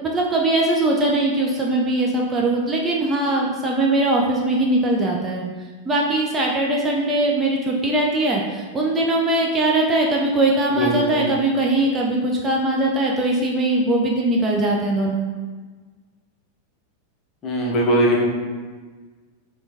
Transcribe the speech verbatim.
मतलब कभी ऐसे सोचा नहीं कि उस समय भी ये सब करूँ, लेकिन हाँ, समय मेरा ऑफ़िस में ही निकल जाता है। बाकी सैटरडे, संडे मेरी छुट्टी रहती है, उन दिनों में क्या रहता है, कभी कोई काम आ हुँ, हुँ, जाता है, हुँ। कभी कहीं, कभी कुछ काम आ जाता है, तो इसी में ही वो भी दिन निकल जाते हैं दोनों। हुँ, बिल्कुल देखिए